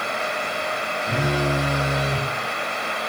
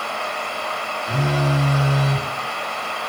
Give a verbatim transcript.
(no speech)